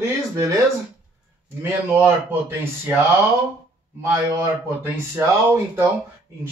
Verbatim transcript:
beleza? Menor potencial, maior potencial, então